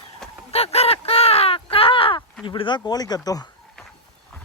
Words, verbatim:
இப்படிதான் கோழி கத்தும்.